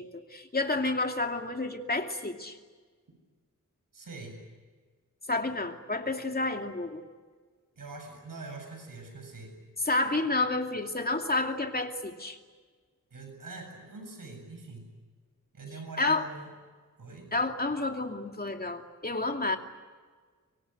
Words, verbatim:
E eu também gostava muito de Pet City. Sei. Sabe não? Pode pesquisar aí no Google. Eu acho. Não, eu acho que eu sei, acho que eu sei. Sabe não, meu filho. Você não sabe o que é Pet City. Eu, é, eu não sei, enfim. Eu dei uma É, olhada um- no. Oi? é, um- é um jogo muito legal. Eu amava.